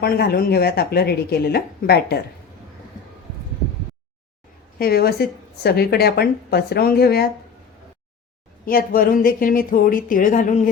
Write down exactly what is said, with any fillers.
पण घालून घेऊयात आपलं रेडी केलेलं बॅटर. हे व्यवस्थित सगळीकडे आपण पसरवून घेऊयात. यात वरून देखील मी थोडी तीळ घालून घे